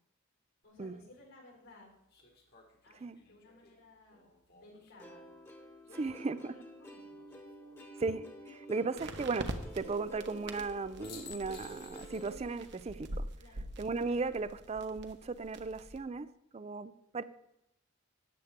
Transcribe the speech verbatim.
O sea, Mm. decirle la verdad six cartridges Sí. de una manera delicada, y Sí, eso es malo para uno mismo. Sí, lo que pasa es que, bueno, te puedo contar como una, mm, una situación en específico. Claro. Tengo una amiga que le ha costado mucho tener relaciones, como par